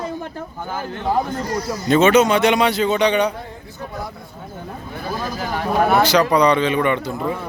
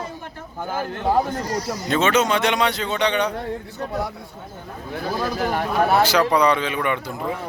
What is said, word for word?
నీ కొట్టు మధ్యలో మంచి కొట్టు అక్కడ లక్ష పదహారు వేలు కూడా ఆడుతుండ్రు.